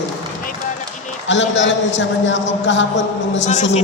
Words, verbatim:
Alam na alam ni Chairman Jacob kahapon nung nasusunod.